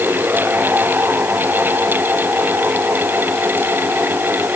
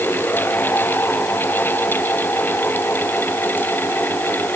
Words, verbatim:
(no speech)